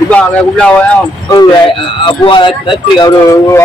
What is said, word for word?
Iba kayak gula ya. Oh ya, buat tadi kalau